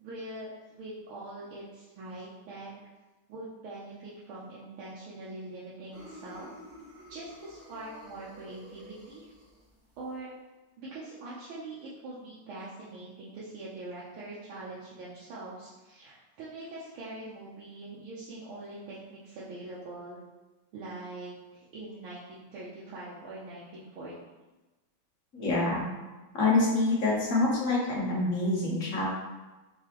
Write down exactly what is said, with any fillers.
with, with all its high tech, would benefit from intentionally limiting itself just to spark more creativity? Or because actually it will be fascinating to see a director challenge themselves to make a scary movie using only techniques available, like in nineteen thirty-five or nineteen forty. Yeah, honestly, that sounds like an amazing challenge.